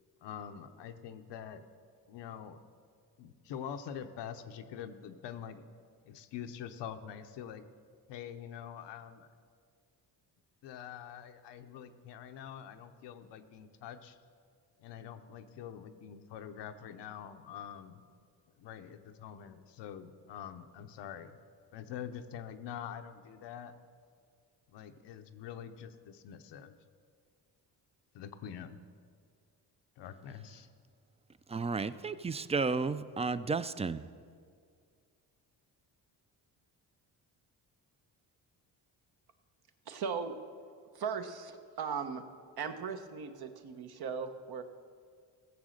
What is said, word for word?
Um, I think that, you know, Joelle said it best, but she could have been like, excused herself nicely, like, hey, you know, um, the, I really can't right now. I don't feel like being touched, and I don't like feel like being photographed right now, um, right at this moment. So, um, I'm sorry. But instead of just saying like, nah, I don't do that, like, is really just dismissive to the Queen of Darkness. All right. Thank you, Stove. Uh, Dustin. So, first, um, Empress needs a T V show where